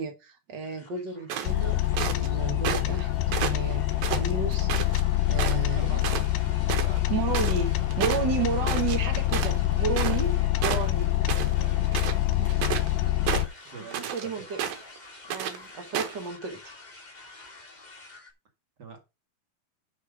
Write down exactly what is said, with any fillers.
آآ جزر القيمة، موجودة تحت، موز، آآ مروني، مروني، مراني، حاجة كده، مروني، مراني. أفريقيا دي منطقتي، آه، أفريقيا منطقتي. تمام.